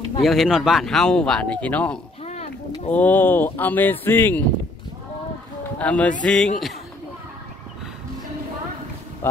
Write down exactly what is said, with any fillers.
เดี๋ยวเห็นหอดบ้านเฮาบ้านนี่พี่น้องโอ้ amazing amazing